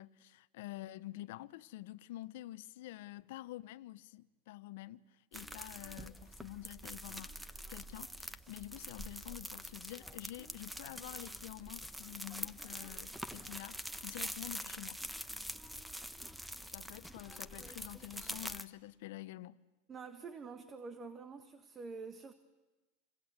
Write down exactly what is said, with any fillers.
Heu, donc les parents peuvent se documenter aussi, heu, par eux-mêmes aussi, par eux-mêmes et pas, heu, forcément direct aller voir un quelqu'un. Mais du coup, c'est intéressant de pouvoir se dire: «J'ai je peux avoir les clés en main si il me manque, heu, ces clés-là, directement depuis chez moi». Ça peut être, heu, ça peut être très intéressant, heu, cet aspect-là également. Non, absolument, je te rejoins vraiment sur ce sur